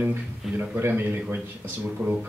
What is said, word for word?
Ugyanakkor reméli, hogy a szurkolók